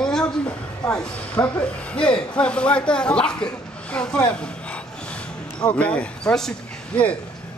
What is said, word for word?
Man, how'd you like clap it? Yeah, clap it like that. Lock it. Clap it. Okay. Man. First you, yeah.